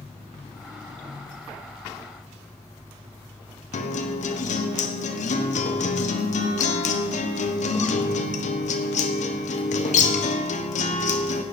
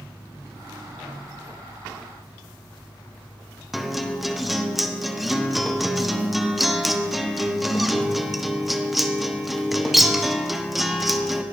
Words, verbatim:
(no speech)